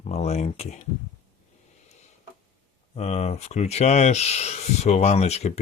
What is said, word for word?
маленькі. Включаєш, все, ванночка